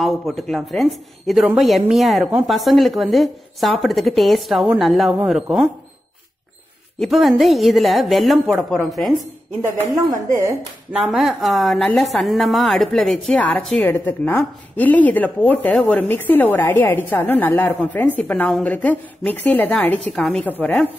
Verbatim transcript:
மாவு போட்டுக்கலாம் ஃப்ரெண்ட்ஸ். இது ரொம்ப எம்மியா இருக்கும், பசங்களுக்கு வந்து சாப்பிட்றதுக்கு டேஸ்டாவும் நல்லாவும் இருக்கும். இப்ப வந்து இதுல வெல்லம் போட போறோம் ஃப்ரெண்ட்ஸ். இந்த வெல்லம் வந்து நாம நல்லா சன்னமா அடுப்புல வச்சு அரைச்சியும் எடுத்துக்கலாம், இல்ல இதுல போட்டு ஒரு மிக்சியில ஒரு அடி அடிச்சாலும் நல்லா இருக்கும் ஃப்ரெண்ட்ஸ். இப்ப நான் உங்களுக்கு மிக்சியில தான் அடிச்சு காமிக்க போறேன்.